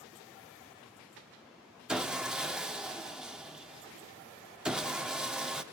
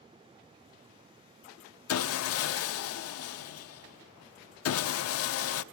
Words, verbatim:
(no speech)